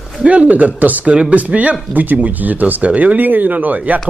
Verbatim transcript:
yàlla na nga toskare bés bi yëpp bu ci mucc ci toskare yow lii nga ñu doon ooy yàq